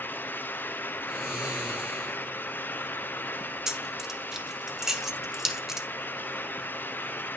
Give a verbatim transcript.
(no speech)